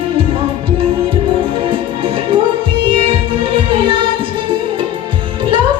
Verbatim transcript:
মাটির বুকে ঘুমিয়ে আছে লক্ষ